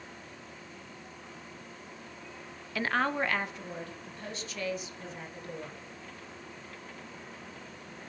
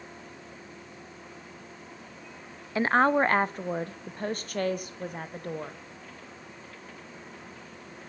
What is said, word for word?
An hour afterward, the postchaise was at the door.